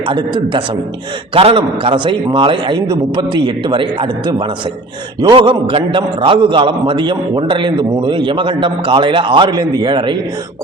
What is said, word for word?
அடுத்து தசமி, கரணம் கரசை மாலை ஐந்து முப்பத்தி எட்டு வரை, அடுத்து வனசை. யோகம் கண்டம், ராகு காலம் மதியம் ஒன்றரைலேருந்து மூணு, யமகண்டம் காலையில் ஆறிலேருந்து ஏழரை,